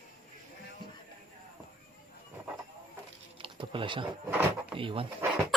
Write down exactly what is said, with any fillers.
Ito pala siya, iiwan.